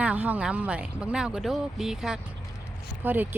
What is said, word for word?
น้ำห้องงำไว้บางน้ำก็โดกดีคักพอได้